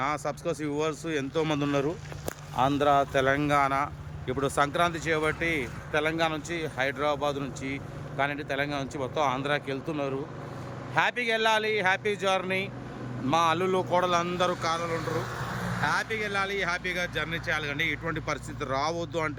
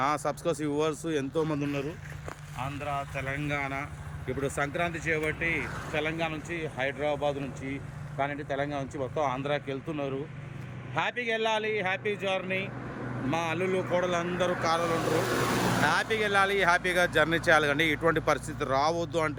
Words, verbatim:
నా subscribers viewers ఎంతోమంది ఉన్నారు. ఆంధ్ర, తెలంగాణ, ఇప్పుడు సంక్రాంతి చేయబట్టి తెలంగాణ నుంచి, హైదరాబాద్ నుంచి కానీ తెలంగాణ నుంచి మొత్తం ఆంధ్రాకి వెళ్తున్నారు. హ్యాపీగా వెళ్ళాలి, హ్యాపీ జర్నీ. మా అల్లులు కోడలు అందరూ కాళ్ళు ఉండరు. హ్యాపీగా వెళ్ళాలి, హ్యాపీగా జర్నీ చేయాలి. కానీ ఇటువంటి పరిస్థితి రావద్దు అంటే